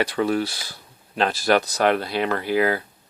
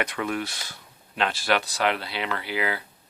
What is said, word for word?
Were loose, notches out the side of the hammer here.